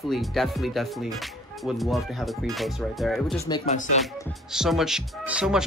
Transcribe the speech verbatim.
definitely, definitely, definitely would love to have a queen poster right there. It would just make my set so much, so much